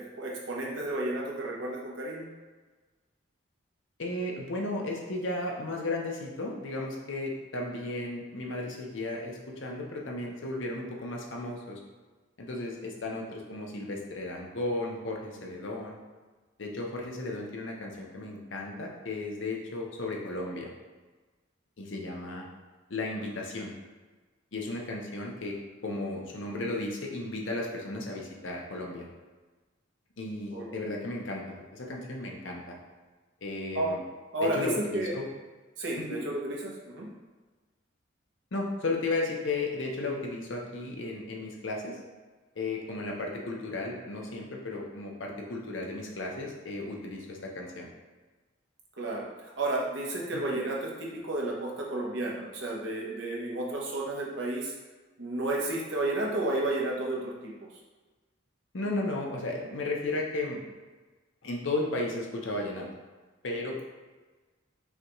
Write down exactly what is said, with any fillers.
exponentes de vallenato que recuerdes con cariño. Eh, bueno, es que ya más grandecito, digamos que también mi madre seguía escuchando, pero también se volvieron un poco más famosos. Entonces están otros como Silvestre Dangond, Jorge Celedón. De hecho, Jorge Celedón tiene una canción que me encanta, que es de hecho sobre Colombia y se llama La Invitación. Y es una canción que, como su nombre lo dice, invita a las personas a visitar Colombia. Y de verdad que me encanta, esa canción me encanta. Ah, Em, de hecho, ahora lo dicen utilizo. que sí, de hecho lo utilizas. Ujú. No, solo te iba a decir que de hecho la utilizo aquí en, en mis clases, eh, como en la parte cultural, no siempre, pero como parte cultural de mis clases, eh, utilizo esta canción. Claro. Ahora, dicen que el vallenato es típico de la costa colombiana, o sea, de, de- en otras zonas del país no existe vallenato o hay vallenato de otros tipos. No, no, no, o sea, me refiero a que en todo el país se escucha vallenato, pero